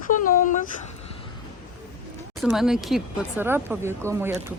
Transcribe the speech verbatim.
По номер. Це мене кіт поцарапав, якому я тут